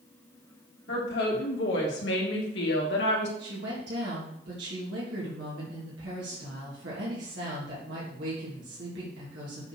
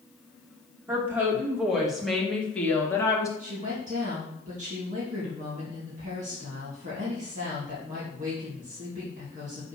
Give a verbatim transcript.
Her potent voice made me feel that I was. She went down, but she lingered a moment in the peristyle for any sound that might waken the sleeping echoes of